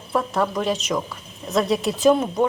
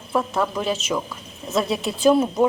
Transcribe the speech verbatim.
та бурячок. Завдяки цьому борщ